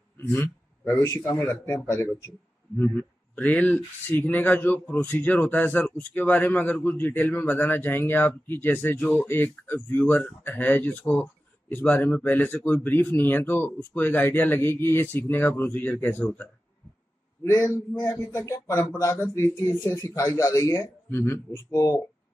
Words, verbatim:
प्रवेशिका में रखते हैं पहले बच्चों। ब्रेल सीखने का जो प्रोसीजर होता है सर, उसके बारे में अगर कुछ डिटेल में बताना चाहेंगे आप, कि जैसे जो एक व्यूअर है जिसको इस बारे में पहले से कोई ब्रीफ नहीं है, तो उसको एक आइडिया लगे कि ये सीखने का प्रोसीजर कैसे होता है। ब्रेल में अभी तक क्या परंपरागत रीति से सिखाई जा रही है, उसको